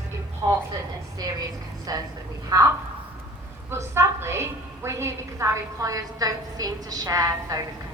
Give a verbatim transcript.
important and serious concerns that we have. But sadly, we're here because our employers don't seem to share those concerns.